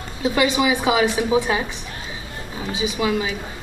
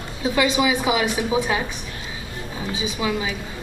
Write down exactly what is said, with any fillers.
The first one is called A Simple Text. Um, it's just one of my